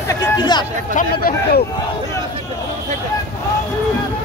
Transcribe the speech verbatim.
সামনে দেখো